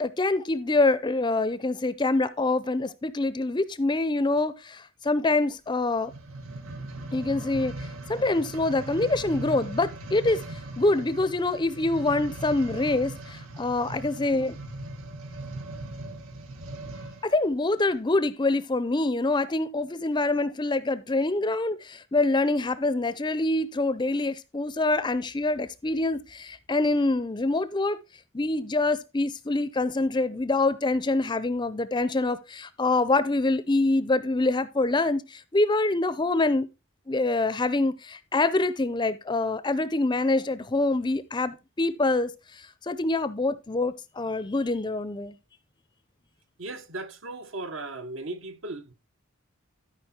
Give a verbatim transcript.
uh, can keep their uh, you can say camera off and speak little, which may you know sometimes uh, you can say sometimes slow the communication growth. But it is good because you know if you want some race, uh, I can say I think both are good equally for me. You know, I think office environment feel like a training ground where learning happens naturally through daily exposure and shared experience. And in remote work, we just peacefully concentrate without tension, having of the tension of uh, what we will eat, what we will have for lunch. We were in the home and uh, having everything like uh, everything managed at home. We have peoples. So I think yeah, both works are good in their own way. Yes, that's true for uh, many people.